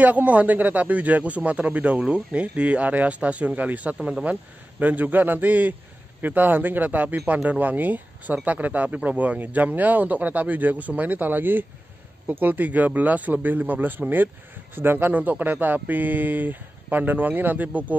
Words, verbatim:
Aku mau hunting kereta api Wijayaku Sumatera lebih dahulu nih di area stasiun Kalisat teman-teman. Dan juga nanti kita hunting kereta api Pandanwangi serta kereta api Probowangi. Jamnya untuk kereta api Wijayaku Suma ini tak lagi pukul tiga belas lebih lima belas menit. Sedangkan untuk kereta api Pandanwangi nanti pukul